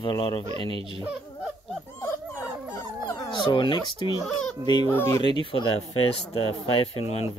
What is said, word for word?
a lot of energy. So next week they will be ready for their first uh, five in one